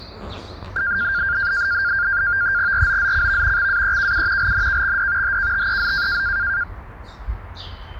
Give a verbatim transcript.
(no speech)